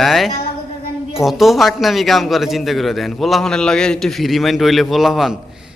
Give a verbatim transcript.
কত ফাঁকনামি কাম করে চিন্তা করে দেন। পোলাফানের লগে একটু ফ্রি মাইন্ড হইলে পোলাফান